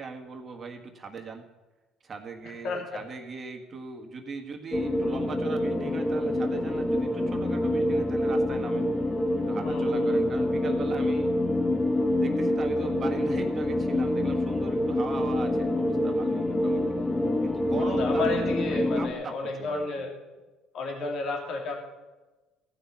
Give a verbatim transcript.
আমি বলব ভাই একটু ছাদে যান। ছাদে গিয়ে ছাদে গিয়ে একটু যদি যদি একটু লম্বা চড়া বিল্ডিং হয় তাহলে ছাদে যান। আর যদি একটু ছোটখাটো বিল্ডিং হয় তাহলে রাস্তায় নামেন। একটু হাঁটাচলা করেন। কারণ বিকালবেলা আমি দেখতেছি তো আমি তো বারিন্দায় একটু আগে ছিলাম। দেখলাম সুন্দর একটু হাওয়া, হাওয়া আছে। অবস্থা ভালোই মোটামুটি। কিন্তু গরম আমার এদিকে মানে অনেক ধরনের অনেক ধরনের রাস্তার কাজ